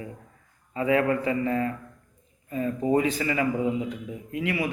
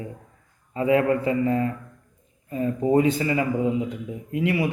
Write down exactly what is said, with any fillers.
അതേപോലെ തന്നെ പോലീസിൻ്റെ നമ്പർ തന്നിട്ടുണ്ട്. ഇനി മുതൽ